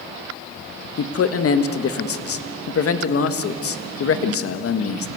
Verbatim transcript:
He put an end to differences. He prevented lawsuits. He reconciled enemies.